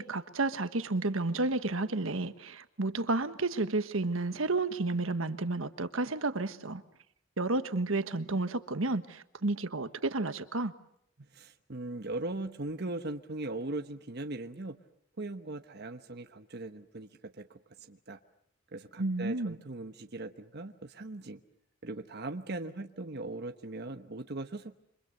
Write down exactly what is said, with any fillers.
각자 자기 종교 명절 얘기를 하길래 모두가 함께 즐길 수 있는 새로운 기념일을 만들면 어떨까 생각을 했어. 여러 종교의 전통을 섞으면 분위기가 어떻게 달라질까? 음, 여러 종교 전통이 어우러진 기념일은요, 포용과 다양성이 강조되는 분위기가 될 것 같습니다. 그래서 각자의 음, 전통 음식이라든가 또 상징, 그리고 다 함께하는 활동이 어우러지면 모두가 소속감을